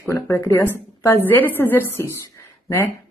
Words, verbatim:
para a criança fazer esse exercício, né?